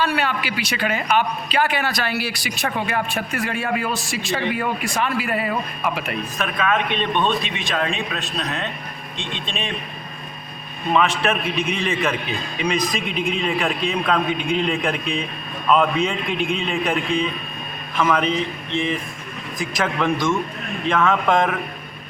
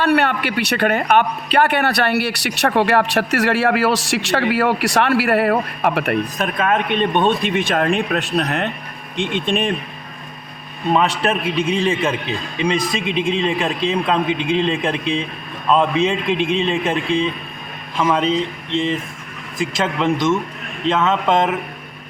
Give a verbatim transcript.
में आपके पीछे खड़े हैं, आप क्या कहना चाहेंगे? एक शिक्षक हो गया, आप छत्तीसगढ़िया भी हो, शिक्षक भी हो, किसान भी रहे हो, आप बताइए। सरकार के लिए बहुत ही विचारणीय प्रश्न है कि इतने मास्टर की डिग्री लेकर के, एमएससी की डिग्री लेकर के, एम कॉम की डिग्री लेकर के और बीएड की डिग्री लेकर के हमारे ये शिक्षक बंधु यहाँ पर